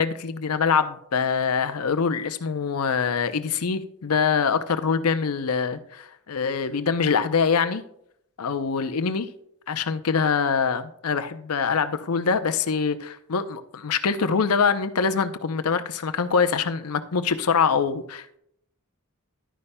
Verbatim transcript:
رابت ليج دي انا بلعب آه، رول اسمه اي دي سي. ده اكتر رول بيعمل آه، آه، بيدمج الاعداء يعني، او الانمي. عشان كده انا بحب العب الرول ده. بس م- م- مشكلة الرول ده بقى ان انت لازم تكون متمركز في مكان كويس عشان ما تموتش بسرعة، او